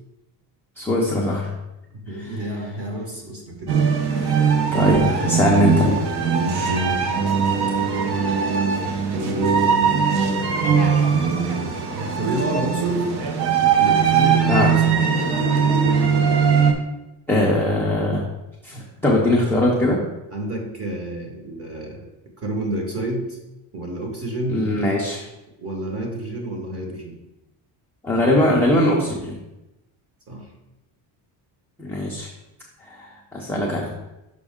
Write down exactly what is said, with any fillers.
Suitstra Sache. Ja, ja, was, was sagt ihr? Geil, Sandminter. طب اديني اختيارات كده. عندك الكربون دايوكسيد ولا اكسجين ماشي. ولا نيتروجين ولا هيدروجين؟ غالبا غالبا اكسجين. صح. ماشي، اسالك انا.